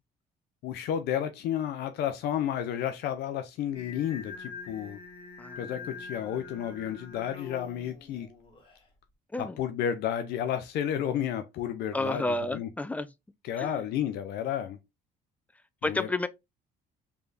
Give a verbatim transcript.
O show dela tinha atração a mais, eu já achava ela, assim, linda, tipo, apesar que eu tinha oito, nove anos de idade, já meio que a Hum. puberdade ela acelerou minha puberdade, Aham, aham. porque era linda, ela era Foi teu entendeu? primeiro